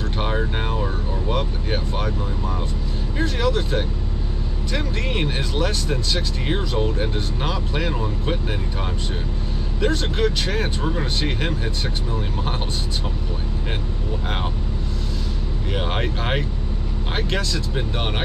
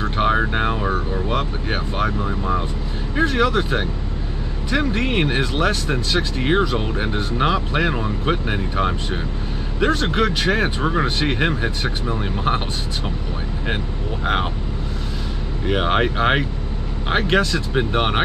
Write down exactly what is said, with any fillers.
retired now or, or what, but yeah, five million miles. Here's the other thing. Tim Dean is less than sixty years old and does not plan on quitting anytime soon. There's a good chance we're going to see him hit six million miles at some point. And wow. Yeah, I, I, I guess it's been done. I